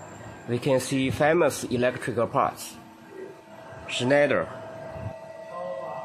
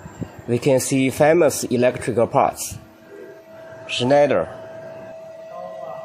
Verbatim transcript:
we can see famous electrical parts. Schneider.